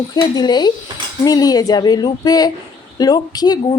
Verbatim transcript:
মুখে দিলেই মিলিয়ে যাবে। রূপে লক্ষ্মী গুণ